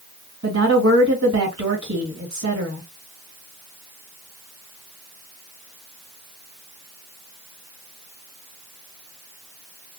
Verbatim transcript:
but not a word of the backdoor key, et cetera.